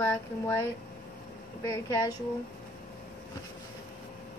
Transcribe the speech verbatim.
Black and white, very casual.